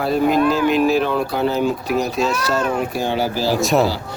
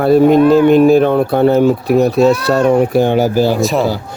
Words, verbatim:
अरे महीने महीने रौनक ना मुक्तियां थे, ऐसा रौनक वाला ब्याह। अच्छा।